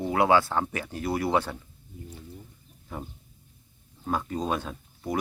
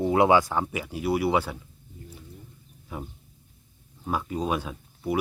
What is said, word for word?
ปูละว่าสามแปดนี่อยู่อยู่ว่าสันครับมักอยู่ว่าสัน